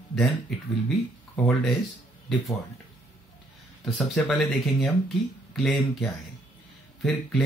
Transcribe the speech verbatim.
then it will be called as default. तो सबसे पहले देखेंगे हम कि क्लेम क्या है, फिर क्लेम